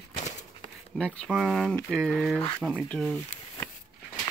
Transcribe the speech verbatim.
Next one is, let me do